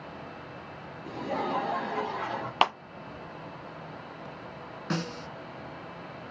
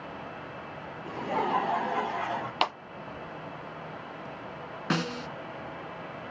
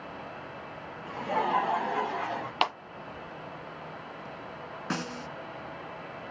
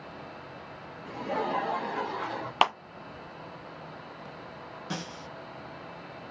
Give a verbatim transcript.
(no speech)